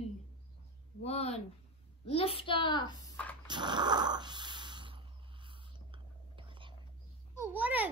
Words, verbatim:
One. Lift off. Oh, what a